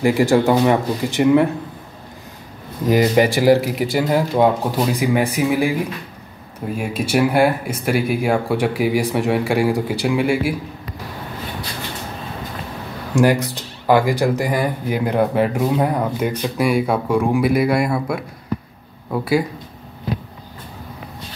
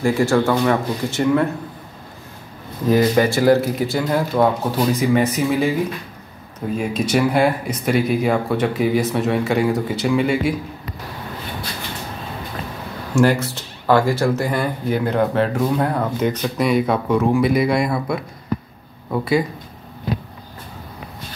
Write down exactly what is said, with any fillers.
लेके चलता हूँ मैं आपको किचन में। ये बैचलर की किचन है तो आपको थोड़ी सी मैसी मिलेगी। तो ये किचन है, इस तरीके की आपको जब के वी एस में ज्वाइन करेंगे तो किचन मिलेगी। नेक्स्ट आगे चलते हैं, ये मेरा बेडरूम है, आप देख सकते हैं एक आपको रूम मिलेगा यहाँ पर। ओके,